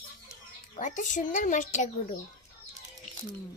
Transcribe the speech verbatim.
কত সুন্দর মাছটা গুলো। হুম